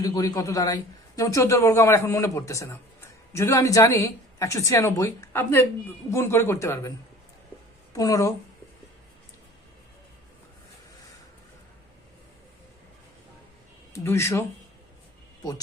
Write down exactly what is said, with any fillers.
করি কত দাঁড়ায়, যেমন চোদ্দ বর্গ আমার এখন মনে পড়তেছে না, যদিও আমি জানি একশো ছিয়ানব্বই, আপনি গুণ করে করতে পারবেন। পনেরো, দুইশো